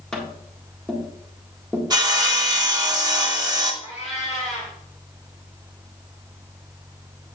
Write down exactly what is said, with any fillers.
(no speech)